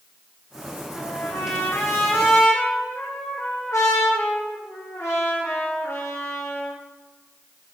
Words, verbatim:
(no speech)